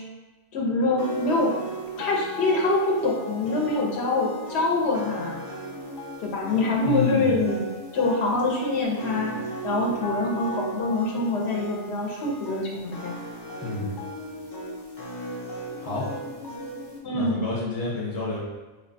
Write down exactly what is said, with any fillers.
就比如说没有他，因为他们不懂，你又没有教教过他，对吧？你还不如就是你就好好的训练他，然后主人和狗都能生活在一个比较舒服的情况下。嗯，好，那很高兴今天跟你交流。